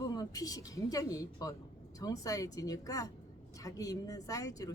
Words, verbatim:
보면 핏이 굉장히 이뻐요. 정 사이즈니까 자기 입는 사이즈로